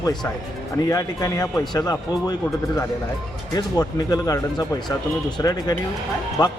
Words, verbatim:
पैसा आहे आणि या ठिकाणी ह्या पैशाचा अपव्यय कुठेतरी झालेला आहे. हेच बॉटनिकल गार्डनचा पैसा तुम्ही दुसऱ्या ठिकाणी बाग